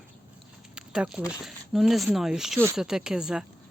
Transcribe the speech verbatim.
Також, ну не знаю, що це таке за